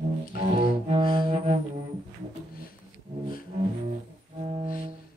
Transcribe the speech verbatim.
(no speech)